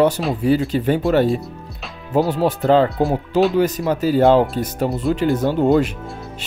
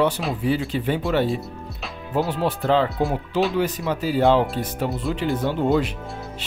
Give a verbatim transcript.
próximo vídeo que vem por aí. Vamos mostrar como todo esse material que estamos utilizando hoje